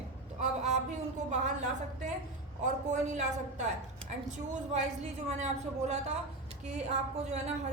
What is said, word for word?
तो अब आप भी उनको बाहर ला सकते हैं और कोई नहीं ला सकता है। एंड चूज़ वाइजली, जो मैंने आपसे बोला था कि आपको जो है ना